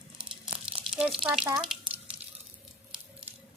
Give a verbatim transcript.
তেজপাতা,